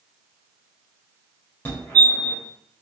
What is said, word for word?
(no speech)